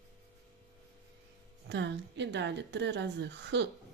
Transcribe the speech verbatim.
Так, і далі три рази Х.